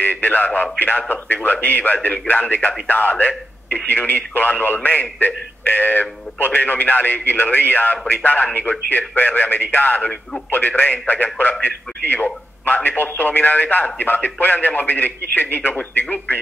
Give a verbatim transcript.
della finanza speculativa e del grande capitale che si riuniscono annualmente. Eh, potrei nominare il R I A britannico, il C F R americano, il gruppo dei trenta che è ancora più esclusivo, ma ne posso nominare tanti, ma se poi andiamo a vedere chi c'è dietro questi gruppi